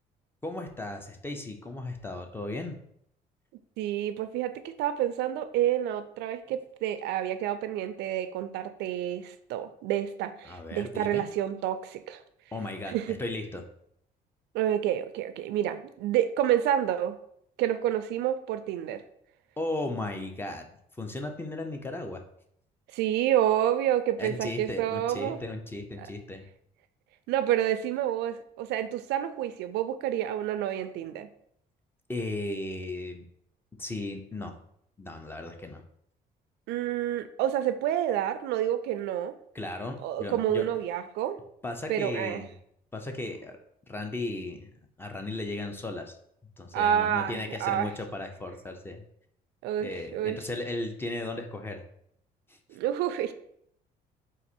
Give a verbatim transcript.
¿Cómo estás, Stacy? ¿Cómo has estado? ¿Todo bien? Sí, pues fíjate que estaba pensando en la otra vez que te había quedado pendiente de contarte esto, de esta, A de ver, esta dime. relación tóxica. Oh my God, estoy listo. Ok, ok, ok. Mira, de, comenzando, que nos conocimos por Tinder. Oh my God. ¿Funciona Tinder en Nicaragua? Sí, obvio, ¿qué Un pensás que chiste, un somos? chiste, un chiste, un chiste. No, pero decime vos, o sea, en tu sano juicio, ¿vos buscarías a una novia en Tinder? Eh, sí, no. No, la verdad es que no. Mm, o sea, se puede dar, no digo que no, Claro, o- yo, como un yo, noviazgo, pasa pero eh. que, pasa que Randy, a Randy le llegan solas, entonces no, no tiene Ay, que hacer ay, mucho para esforzarse. uy, Eh, uy. entonces él, él tiene dónde escoger. Uy.